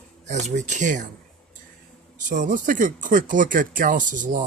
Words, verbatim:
as we can. So let's take a quick look at Gauss's law.